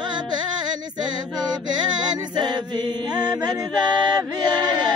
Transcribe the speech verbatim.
Benny Sevi, Benny Sevi, Benny Sevi.